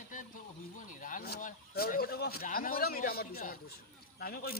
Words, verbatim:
এটা তো হইব নি রান হওয়ার রান হইলো মিটা আমার দুশো দুশো আমি কই